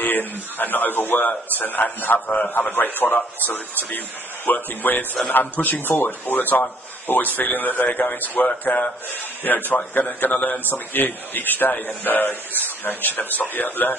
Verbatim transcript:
and, and not overworked, and, and have a have a great product to, to be working with, and, and pushing forward all the time. Always feeling that they're going to work, uh, you know, try, gonna gonna learn something new each day, and uh, you know, you should never stop yet learning.